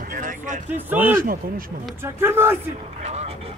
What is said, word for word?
Konuşma konuşma. Çekilmesin.